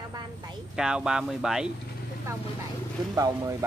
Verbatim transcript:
Cao ba mươi bảy. Cao ba mươi bảy. Kính bầu mười bảy. Kính bầu mười bảy.